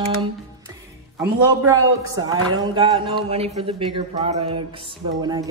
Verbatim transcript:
Um, I'm a little broke, so I don't got no money for the bigger products, but when I get